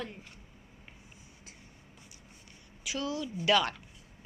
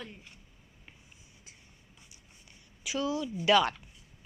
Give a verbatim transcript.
two dot